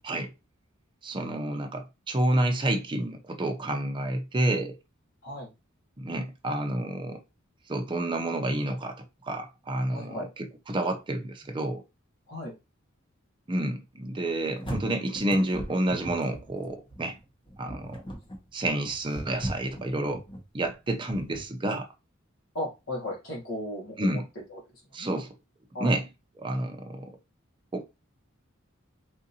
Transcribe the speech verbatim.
はい。その、なんか、腸内細菌のことを考えて、はい。ね、あの、そう、どんなものがいいのかとか、あの、はいはい。結構こだわってるんですけど、はい。うん。で、ほんとね、一年中おんなじものをこう、ね、あの、繊維質の野菜とか色々やってたんですが、あ、はいはい。健康をうん、思ってってことですもんね。そうそう。はい。ね、あの、お